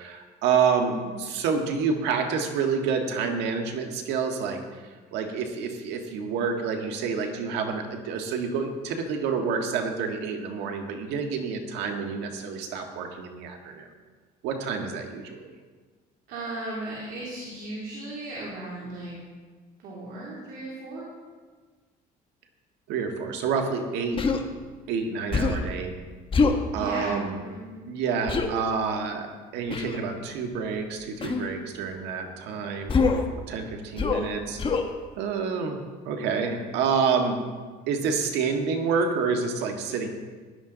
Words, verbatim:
Um, so do you practice really good time management skills? Like like if if if you work, like you say, like do you have an uh, so you go typically go to work seven thirty, eight in the morning, but you didn't give me a time when you necessarily stop working in the afternoon. What time is that usually? three or four. So roughly eight, eight, nine-hour day. Um, yeah, uh, and you take about two breaks, two, three breaks during that time, ten, fifteen minutes. Oh, okay. Um, is this standing work or is this like sitting?